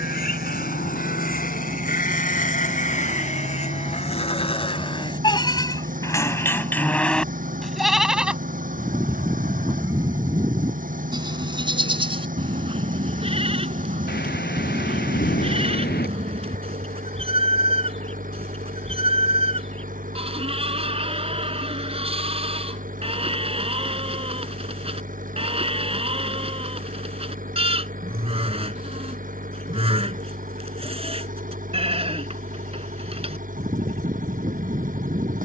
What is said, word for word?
(no speech)